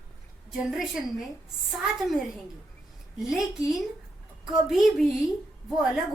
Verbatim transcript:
generation में साथ में रहेंगे, लेकिन कभी भी वो अलग